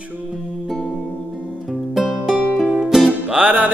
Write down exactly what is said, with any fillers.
para